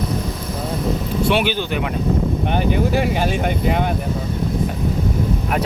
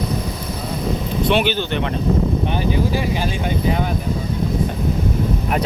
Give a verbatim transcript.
શું કીધું તે મને? હા કેવું છે ખાલી ભાઈ કહેવા દે.